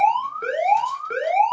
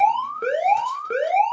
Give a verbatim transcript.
(no speech)